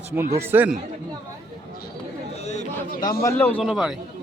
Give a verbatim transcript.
মন ধরছেন? দাম বাড়লে ওজনও বাড়ে।